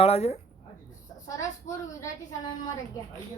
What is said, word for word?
છે સરસપુર ગુજરાતી ચેનલમાં રગ્યા।